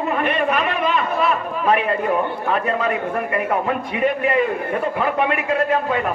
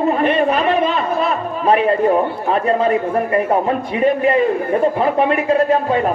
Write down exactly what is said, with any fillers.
मारी audio आज हमारी भजन कहने का मन छीड़े ले आए, ये तो खड़ कॉमेडी कर रहे थे हम पहला।